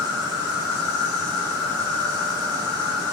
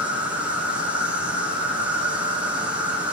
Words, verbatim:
(no speech)